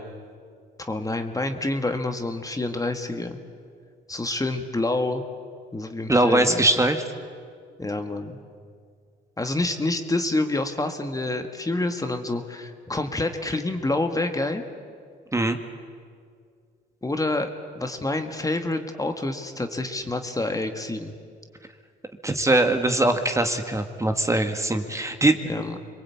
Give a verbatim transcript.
Boah, nein, mein Dream war immer so ein vierunddreißiger. So schön blau. So Blau-weiß gestreift? Ja, Mann. Also nicht, nicht das wie aus Fast and the Furious, sondern so komplett clean blau wäre geil. Mhm. Oder was mein Favorite Auto ist, ist tatsächlich Mazda R X sieben. Das, wär, das ist auch Klassiker, Mazda R X sieben. Die, ja, Mann.